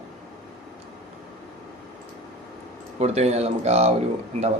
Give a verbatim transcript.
കൊടുത്തു കഴിഞ്ഞാൽ നമുക്ക് ആ ഒരു എന്താ പറയുക